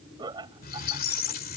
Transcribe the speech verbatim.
(no speech)